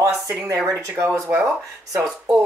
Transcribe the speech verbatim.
ice sitting there ready to go as well. So it's all